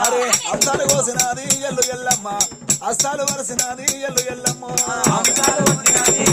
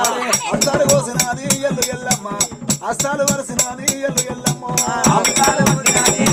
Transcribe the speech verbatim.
అస్తాలు కోసినది ఎల్లు ఎల్లమ్మ అస్తాలు వరసినది ఎల్లు ఎల్లమ్మ